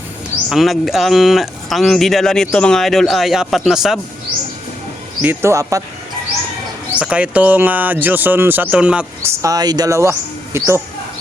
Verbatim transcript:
Ang nag ang ang dinala nito mga idol ay apat na sub. Dito apat. Saka itong uh, Joson Saturn Max ay dalawa. Ito.